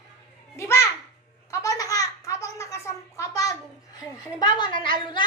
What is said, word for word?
Di ba? Kapag naka kapag nakasam kapag halimbawa nanalo na